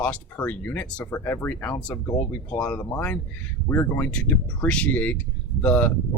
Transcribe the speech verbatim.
cost per unit. So for every ounce of gold we pull out of the mine, we're going to depreciate the